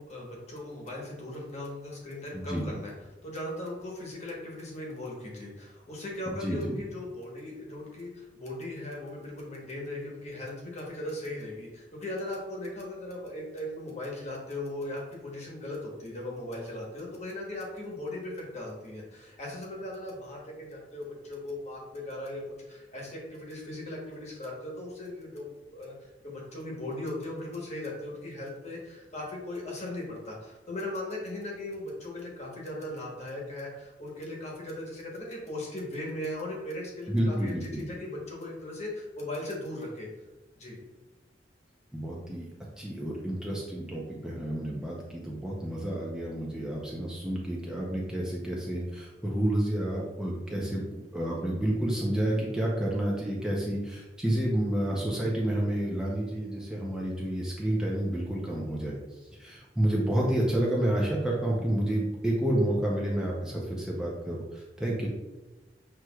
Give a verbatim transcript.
अ, बच्चों को मोबाइल से दूर रखना है, उनका स्क्रीन टाइम कम जी, करना है, तो ज़्यादातर उनको फिज़िकल एक्टिविटीज़ में इन्वॉल्व कीजिए। उससे क्या होगा कि जी, जी। उनकी जो बॉडी जो उनकी बॉडी है, वो भी बिल्कुल मेंटेन रहेगी, उनकी हेल्थ भी काफ़ी ज़्यादा सही रहेगी। क्योंकि अगर आपको देखा होगा, अगर आप एक टाइम पे मोबाइल चलाते हो या आपकी पोज़ीशन गलत होती है जब आप मोबाइल चलाते हो, तो कहीं न कहीं आपकी वो बॉडी पे इफ़ेक्ट डालती है। ऐसे समय में अगर आप बाहर लेके जाते हो बच्चों को पार्क वगैरह या कुछ ऐसी एक्टिविटीज़, फिज़िकल एक्टिविटीज़ कराते हो, तो उससे जो अ, जो बच्चों की बॉडी होती है वो बिल्कुल सही रहती है, उनकी हेल्थ पे काफ़ी कोई असर नहीं पड़ता। तो मेरा मानना है कहीं न कहीं वो बच्चों के लिए काफ़ी ज़्यादा लाभदायक है, उनके लिए काफ़ी ज़्यादा जिसे कहते हैं ना कि पॉज़िटिव वे में है, और ये पेरेंट्स के लिए भी बिल्कुल, काफ़ी अच्छी बिल्कुल। चीज़ है कि बच्चों को एक तरह से मोबाइल से दूर रखें। जी। बहुत ही अच्छी और इंटरेस्टिंग टॉपिक पे है हमने बात की, तो बहुत मज़ा आ गया मुझे आपसे ना सुन के कि आपने कैसे-कैसे रूल्स या आप अ, कैसे आपने बिल्कुल समझाया कि क्या करना चाहिए, कैसी चीज़ें म सोसाइटी में हमें लानी चाहिए जिससे हमारी जो ये स्क्रीन टाइमिंग बिल्कुल कम हो जाए। मुझे बहुत ही अच्छा लगा, मैं आशा करता हूँ कि मुझे एक और मौका मिले, मैं आपके साथ फिर से बात करूँ। Thank you.